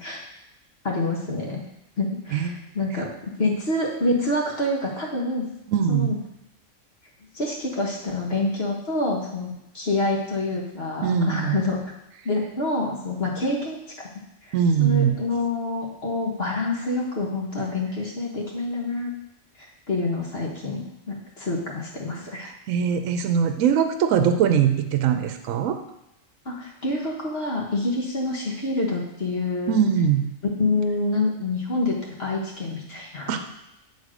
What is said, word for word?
ありますね。なんか別、別枠というか、多分、その、うん。知識としての勉強と、その気合というか、あの、での、その、まあ、経験値かね。うん。そういうのをバランスよく本当は勉強しないといけないんだなっていうのを最近、なんか痛感してます。えーえーその留学とかどこに行ってたんですか？あ、留学はイギリスのシェフィールドっていう、うん。うーん、なん日本で言ったら愛知県みたいな。